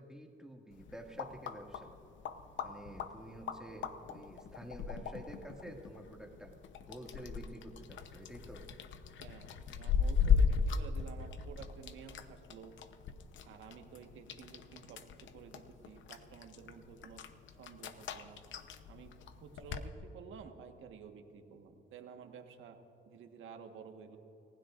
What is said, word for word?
B two B, ব্যবসা থেকে ব্যবসা, মানে তুমি হচ্ছে ওই স্থানীয় ব্যবসায়ীদের কাছে তোমার প্রোডাক্টটা হোলসেলে বিক্রি করতে চাচ্ছ, এটাই তো? হোলসেলে বিক্রি করে দিলে আমার প্রোডাক্টের মেয়াদ থাকলো, আর আমি তো একে কিছু সব কিছু করে দিতেছি, কাস্টমারদের মধ্যে কোনো সন্দেহ হবে না। আমি খুচরাও বিক্রি করলাম, পাইকারিও বিক্রি করলাম, তাহলে আমার ব্যবসা ধীরে ধীরে আরও বড় হয়ে গেল।